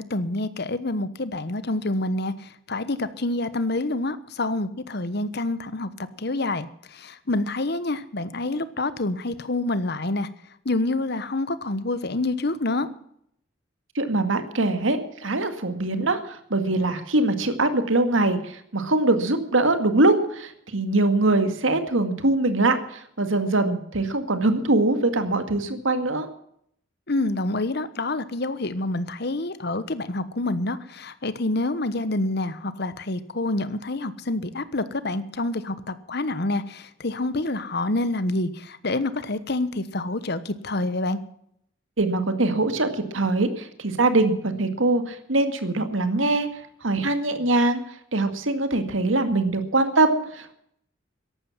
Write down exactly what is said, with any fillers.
Từng nghe kể về một cái bạn ở trong trường mình nè, phải đi gặp chuyên gia tâm lý luôn á, sau một cái thời gian căng thẳng học tập kéo dài. Mình thấy á nha, bạn ấy lúc đó thường hay thu mình lại nè, dường như là không có còn vui vẻ như trước nữa. Chuyện mà bạn kể ấy khá là phổ biến đó, bởi vì là khi mà chịu áp lực lâu ngày mà không được giúp đỡ đúng lúc thì nhiều người sẽ thường thu mình lại và dần dần thấy không còn hứng thú với cả mọi thứ xung quanh nữa. Ừm, đồng ý đó, đó là cái dấu hiệu mà mình thấy ở cái bạn học của mình đó. Vậy thì nếu mà gia đình nè, hoặc là thầy cô nhận thấy học sinh bị áp lực các bạn trong việc học tập quá nặng nè, thì không biết là họ nên làm gì để mà có thể can thiệp và hỗ trợ kịp thời vậy bạn? Để mà có thể hỗ trợ kịp thời ấy, thì gia đình và thầy cô nên chủ động lắng nghe, hỏi han nhẹ nhàng để học sinh có thể thấy là mình được quan tâm.